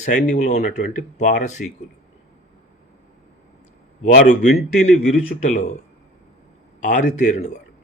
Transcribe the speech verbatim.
సైన్యంలో ఉన్నటువంటి పారసీకులు. వారు వింటిని విరుచుటలో ఆరితేరినవారు.